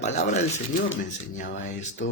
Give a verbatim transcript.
La palabra del Señor me enseñaba esto